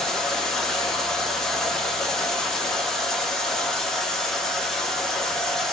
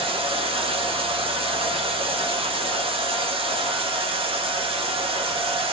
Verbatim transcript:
(no speech)